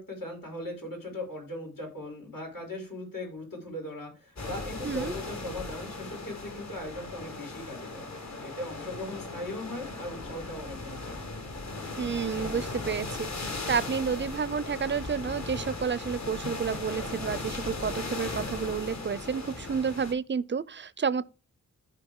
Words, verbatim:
করতে চান তাহলে ছোট, ছোট অর্জন উদযাপন বা কাজের শুরুতে গুরুত্ব তুলে ধরা বা একটু হুম। সমালোচক সমাধান সেসব ক্ষেত্রে কিন্তু আয়োজকটা অনেক বেশি কাজে দেয়। এতে অংশগ্রহণ স্থায়ীও হয় আর উৎসাহটাও অনেক বাড়ে। হুম, বুঝতে পেরেছি। তা আপনি নদী ভাঙন ঠেকানোর জন্য যে সকল আসলে কৌশলগুলা বলেছেন বা যে সকল পদক্ষেপের কথাগুলো উল্লেখ করেছেন, খুব সুন্দরভাবেই কিন্তু চমৎ